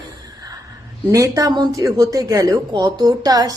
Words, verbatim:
নেতা মন্ত্রী হতে গেলেও কতটা